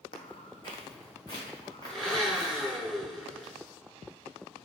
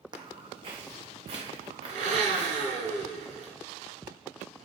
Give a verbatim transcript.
(no speech)